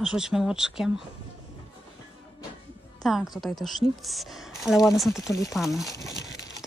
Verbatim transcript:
Rzućmy łoczkiem. Tak, tutaj też nic, ale ładne są te tulipany.